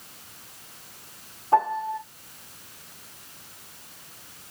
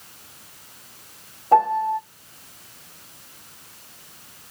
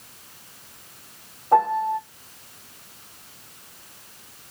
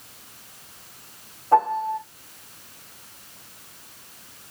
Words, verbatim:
(no speech)